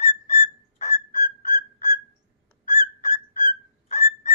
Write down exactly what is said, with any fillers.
(no speech)